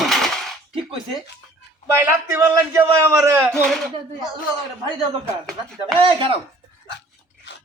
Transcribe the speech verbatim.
ঠিক কইছে ভাই লাত্তি মারলেন কে ভাই আমারে ভাই দাও দরকার এই খারাপ